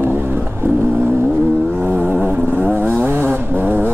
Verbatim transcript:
(no speech)